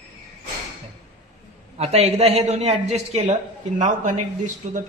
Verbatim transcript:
आता एकदा हे दोन्ही ऍडजस्ट केलं की नाव कनेक्ट दिस टू द